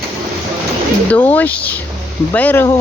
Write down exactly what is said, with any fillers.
Дощ, берегу